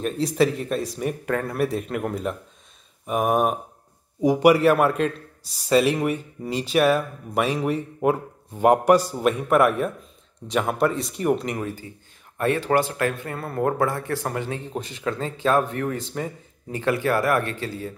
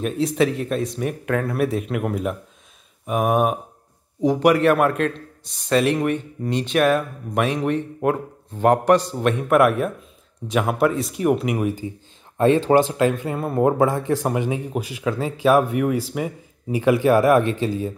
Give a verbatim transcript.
इस तरीके का इसमें एक ट्रेंड हमें देखने को मिला। ऊपर गया मार्केट, सेलिंग हुई, नीचे आया, बाइंग हुई और वापस वहीं पर आ गया जहां पर इसकी ओपनिंग हुई थी। आइए थोड़ा सा टाइम फ्रेम हम और बढ़ा के समझने की कोशिश करते हैं क्या व्यू इसमें निकल के आ रहा है आगे के लिए।